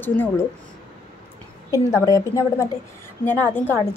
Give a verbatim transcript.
ഉള്ളൂ. പിന്നെന്താ പറയുക, പിന്നെ അവിടെ മറ്റേ ഞാൻ ആദ്യം കാണിച്ച